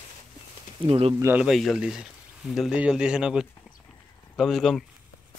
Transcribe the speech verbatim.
ढूंढो बिलाल भाई जल्दी से जल्दी जल्दी से ना कुछ कम से कम